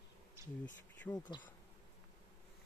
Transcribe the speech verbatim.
Весь в пчелках.